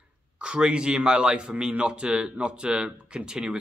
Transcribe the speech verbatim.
crazy in my life for me not to not to continue with